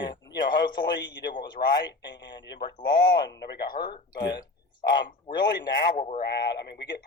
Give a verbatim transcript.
And, yeah. you know, hopefully you did what was right and you didn't break the law and nobody got hurt. But yeah. um, really now where we're at, I mean, we get